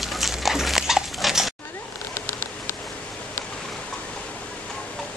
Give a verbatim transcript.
(no speech)